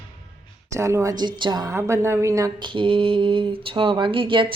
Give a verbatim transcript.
ચાલો આજે ચા બનાવી નાખીએ. છ વાગી ગયા